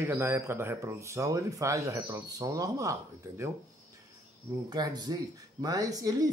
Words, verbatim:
Chega na época da reprodução, ele faz a reprodução normal, entendeu? Não quer dizer isso. Mas ele